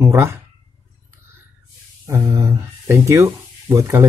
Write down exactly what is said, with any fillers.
murah. Uh, thank you buat kalian